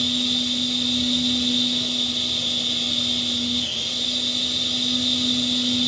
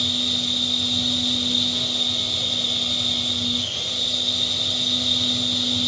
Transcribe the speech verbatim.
(no speech)